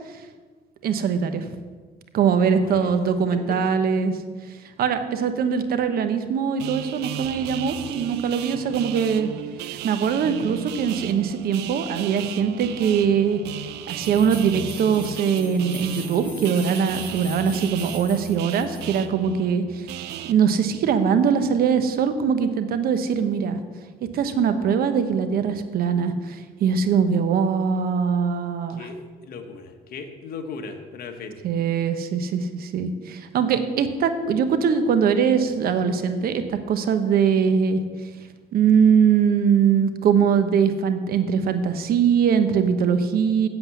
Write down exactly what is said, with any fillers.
en solitario, como ver estos documentales. Ahora, esa cuestión del terraplanismo y todo eso nunca me llamó, nunca lo vi, o sea, como que me acuerdo incluso que en, en ese tiempo había gente que hacía unos directos en, en YouTube que duraban, duraban así como horas y horas, que era como que, no sé si grabando la salida del sol, como que intentando decir, mira, esta es una prueba de que la Tierra es plana. Y yo así como que, wow. Qué locura, qué locura, pero en fin. Sí, sí, sí, sí, sí. Aunque esta, yo encuentro que cuando eres adolescente, estas cosas de... Mmm, como de fan, entre fantasía, entre mitología...